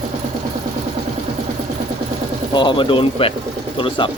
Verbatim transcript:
พอมาโดนแฟลชโทรศัพท์